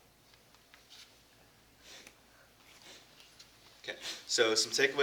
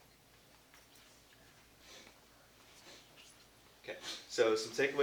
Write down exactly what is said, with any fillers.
Okay, so some takeaways.